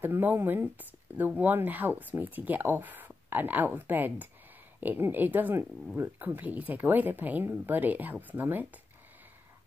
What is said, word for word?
the moment the one helps me to get off and out of bed, it, it doesn't completely take away the pain, but it helps numb it.